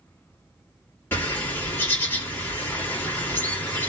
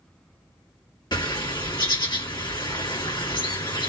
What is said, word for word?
(no speech)